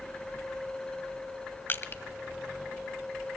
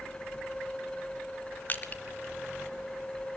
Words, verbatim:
(no speech)